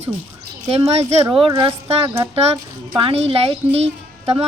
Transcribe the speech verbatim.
છું તેમજ રોડ રસ્તા ગટર પાણી લાઇટની તમામ